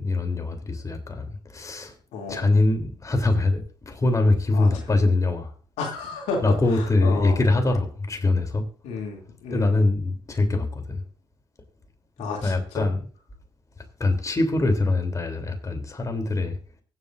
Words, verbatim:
이런 영화들이 있어. 약간 어. 잔인하다고 해야 돼. 보고 나면 기분 아, 나빠지는 영화라고들 어. 얘기를 하더라고 주변에서. 음, 음. 근데 나는 재밌게 봤거든. 아, 진짜? 약간 약간 치부를 드러낸다 해야 되나? 약간 사람들의